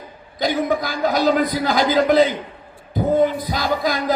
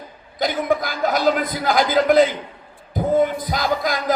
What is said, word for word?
ꯀꯔꯤꯒꯨꯝꯕ ꯀꯥꯟꯗ ꯑꯍꯜ ꯂꯃꯟꯁꯤꯡꯅ ꯍꯥꯏꯕꯤꯔꯝꯕ ꯂꯩ ꯊꯣꯡ ꯁꯥꯕ ꯀꯥꯟꯗ